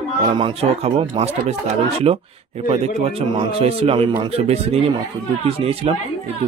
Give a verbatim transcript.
ওরা মাংসও খাবো। মাছটা বেশ দারুণ ছিল। এরপর দেখতে পাচ্ছ মাংস এসেছিলো, আমি মাংস বেশি নিইনি, মাত্র দু পিস নিয়েছিলাম। এই দু